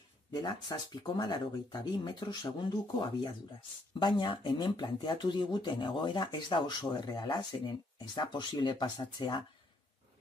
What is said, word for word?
dela zazpi koma laurogeita bi metro segunduko abiaduraz. Baina hemen planteatu diguten egoera ez da oso erreala, zeren ez da posible pasatzea